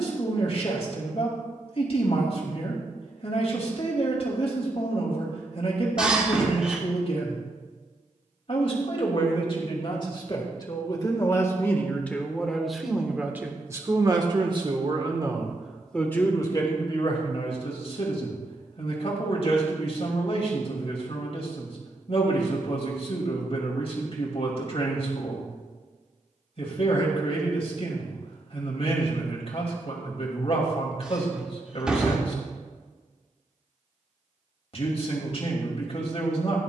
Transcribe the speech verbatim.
school near Shaston, about eighteen miles from here, and I shall stay there till this is blown over and I get back to the training school again. I was quite aware that you did not suspect, till within the last meeting or two, what I was feeling about you. The schoolmaster and Sue were unknown, though Jude was getting to be recognized as a citizen, and the couple were judged to be some relations of his from a distance, nobody supposing Sue to have been a recent pupil at the training school. The affair had created a scandal, and the management had consequently been rough on cousins ever since. Jude's single chamber, because there was not